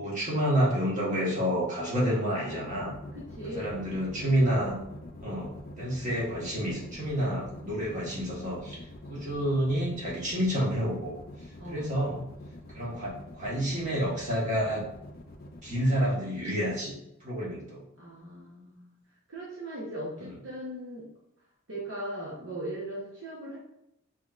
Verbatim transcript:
뭐 춤 하나 배운다고 해서 가수가 되는 건 아니잖아. 그 그치. 사람들은 춤이나 어, 댄스에 관심이 있어, 춤이나 노래에 관심이 있어서 꾸준히 자기 취미처럼 해오고. 어. 그래서 그런 관, 관심의 역사가 긴 사람들이 유리하지, 프로그래밍도. 아. 그렇지만 이제 음. 어쨌든 내가 뭐 예를 들어서 취업을